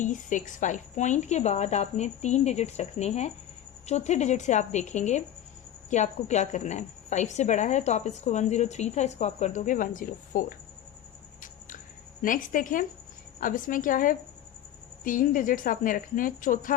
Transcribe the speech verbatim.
Three six five. Point के बाद आपने तीन डिजिट्स रखने हैं। चौथे डिजिट से आप देखेंगे कि आपको क्या करना है। फाइव से बड़ा है तो आप इसको वन ज़ीरो थ्री था, इसको आप कर दोगे वन ज़ीरो फोर। नेक्स्ट देखें, अब इसमें क्या है, तीन डिजिट्स आपने रखने हैं। चौथा